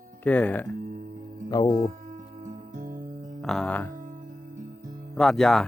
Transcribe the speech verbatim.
แค่เราอ่าราดยา